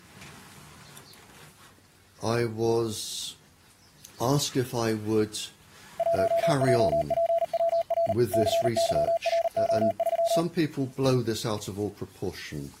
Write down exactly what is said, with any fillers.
I was asked if I would uh, carry on with this research, uh, and some people blow this out of all proportion.